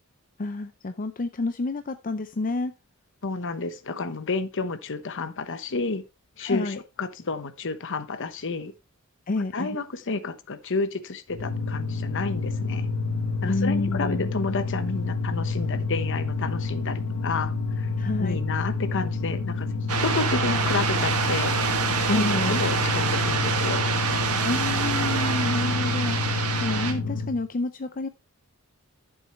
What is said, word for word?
ああ、じゃあ本当に楽しめなかったんですね。そうなんです。だからもう勉強も中途半端だし、就はい。職活動も中途半端だし、ええええ。大学生活が充実してたって感じじゃないんですね。だかうーらそれに比べてん。友達はみんな楽しんだり、恋愛も楽しんだりとか、いいはい。なって感じで、なんか一言で比べちゃって、ええものすごくええ。落ち込んでるんですよ。ああ、なるほど。でもね、確かにお気持ち分かり